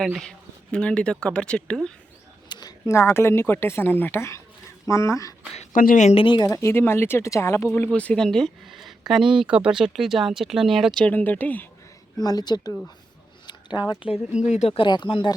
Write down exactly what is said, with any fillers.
అండి ఇంకండి ఇది ఒక కొబ్బరి చెట్టు. ఇంకా ఆకులన్నీ కొట్టేశాను అనమాట. మొన్న కొంచెం ఎండినాయి కదా. ఇది మల్లి చెట్టు చాలా పువ్వులు పూసేదండి. కానీ కొబ్బరి చెట్లు జామ చెట్లు నీడ వచ్చేయడంతో మల్లి చెట్టు రావట్లేదు. ఇంకో ఇది ఒక రేఖమందార